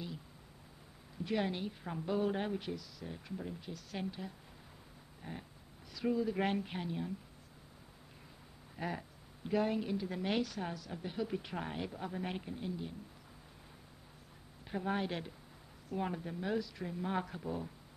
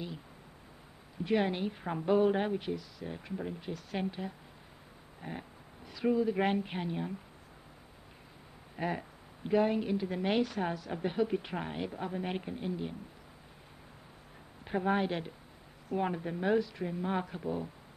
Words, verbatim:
journey from Boulder, which is uh, Trimble, which is center, uh, through the Grand Canyon, uh, going into the mesas of the Hopi tribe of American Indians, provided one of the most remarkable